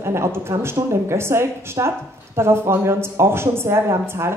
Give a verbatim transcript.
Eine Autogrammstunde im Gössereck statt. Darauf freuen wir uns auch schon sehr. Wir haben zahlreiche